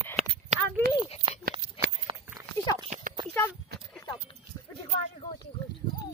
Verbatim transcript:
Agi! Ich stopp! Ich stopp! Ich stopp! Bitte, warte, gut, gut.